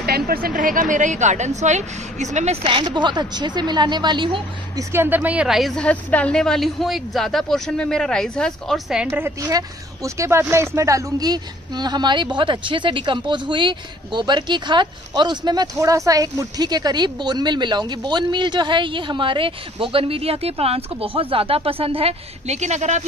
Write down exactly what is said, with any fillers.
Ten percent रहेगा मेरा ये गार्डन सॉइल। इसमें मैं सैंड बहुत अच्छे से मिलाने वाली हूँ। इसके अंदर मैं ये राइस हस्क डालने वाली हूँ। एक ज्यादा पोर्शन में मेरा राइस हस्क और सैंड रहती है। उसके बाद मैं इसमें डालूंगी हमारी बहुत अच्छे से डिकम्पोज हुई गोबर की खाद, और उसमें मैं थोड़ा सा एक मुट्ठी के करीब बोन मील मिलाऊंगी। बोन मील जो है ये हमारे बोगनविलिया के प्लांट्स को बहुत ज्यादा पसंद है, लेकिन अगर आप